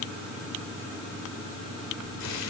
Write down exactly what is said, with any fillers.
(no speech)